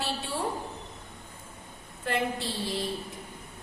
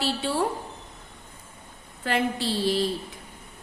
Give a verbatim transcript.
forty-two, twenty-eight.